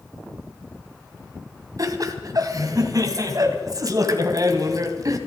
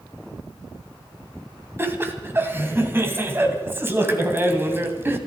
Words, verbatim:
Just looking around wondering.